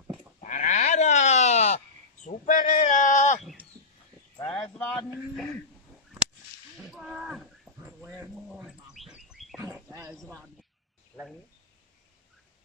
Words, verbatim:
Parada! Super, ja! Bezvadný! Super! To je možná. Bezvadný. Lehni.